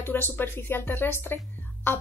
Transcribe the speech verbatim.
temperatura superficial terrestre